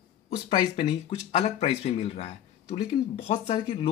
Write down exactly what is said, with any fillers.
उस प्राइस पे नहीं, कुछ अलग प्राइस पे मिल रहा है। तो लेकिन बहुत सारे के लोग